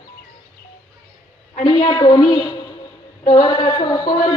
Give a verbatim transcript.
आणि या दोन्ही प्रवर्गाचं उपवर्ग